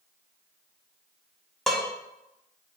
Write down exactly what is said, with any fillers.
(no speech)